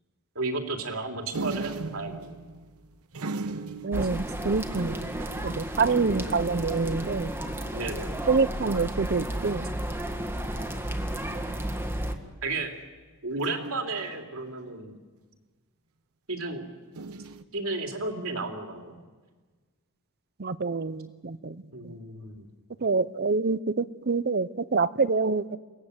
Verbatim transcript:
그리고 이것도 제가 한번 추가를 봐요. 네, 스테이션 할인 관련 내용인데 네. 코믹한 요소도 있고 되게 오랜만에 그러면 시즌 시즌이 새로운 시즌이 나오는 거예요. 맞아, 맞아. 음. 그래서 얼른 보고 싶은데 사실 앞에 내용을